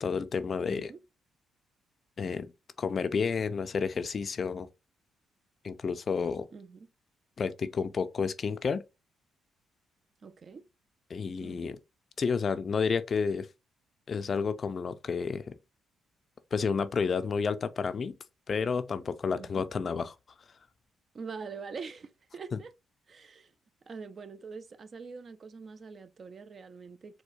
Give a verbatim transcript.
todo el tema de eh, comer bien, hacer ejercicio, incluso Ujú. practico un poco skincare Ok. y sí, o sea, no diría que es algo como lo que, pues sí, una prioridad muy alta para mí, pero tampoco la tengo Ujú. tan abajo. Vale, vale. A ver, bueno, entonces ha salido una cosa más aleatoria realmente